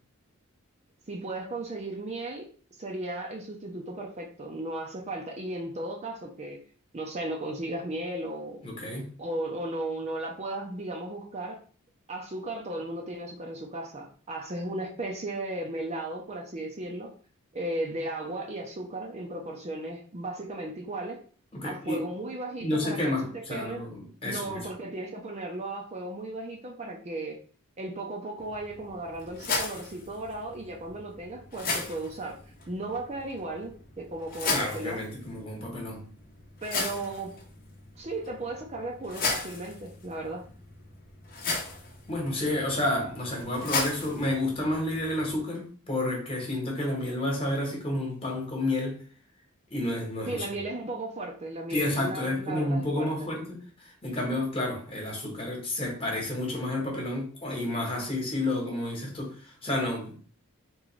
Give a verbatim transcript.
Si puedes conseguir miel, sería el sustituto perfecto, no hace falta. Y en todo caso que, no sé, no consigas miel o, Ok. o, o no, no la puedas, digamos, buscar, azúcar, todo el mundo tiene azúcar en su casa. Haces una especie de melado, por así decirlo, eh, de agua y azúcar en proporciones básicamente iguales, Ok. a fuego Y muy no bajito se para que no se quema. O te sea, queme. no- eso, No, eso. porque tienes que ponerlo a fuego muy bajito para que el poco a poco vaya como agarrando ese colorcito dorado y ya cuando lo tengas, pues se puede usar. No va a quedar igual que como con el Claro, papelón, obviamente, como con un papelón. pero sí, te puedes sacar de apuros fácilmente, la verdad. Bueno, sí, o sea, no sé, voy a probar eso. Me gusta más la idea del azúcar porque siento que la miel va a saber así como un pan con miel y no es, no es Sí, la miel eso. es un poco fuerte, la Sí, miel exacto, como, es la como un verdad es poco más fuerte. fuerte. En cambio, claro, el azúcar se parece mucho más al papelón y más así, sí, lo, como dices tú. O sea, no.